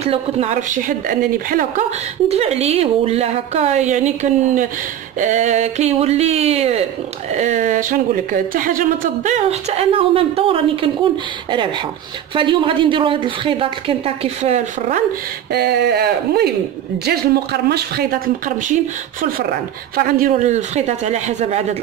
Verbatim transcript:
لو كنت نعرف شي حد انني بحال هكا ندفع ليه ولا هكا يعني كان آه كيولي آه شنقول لك حتى حاجه ما تضيع وحتى انا ومام طور راني كنكون رابحه. فاليوم غادي نديروا هاد الفخيضات الكنتاكي في الفران. المهم آه الدجاج المقرمش فخيضات المقرمشين في الفران، فغنديروا الفخيضات على حسب عدد